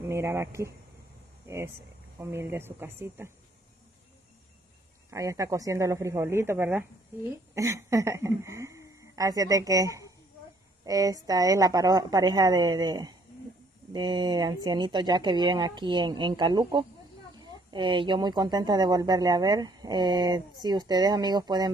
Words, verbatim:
mirar aquí es humilde su casita. Ahí está cociendo los frijolitos, ¿verdad? Sí. Así es de que esta es la pareja de, de, de ancianitos ya que viven aquí en, en Caluco. Eh, yo muy contenta de volverle a ver. Eh, si ustedes, amigos, pueden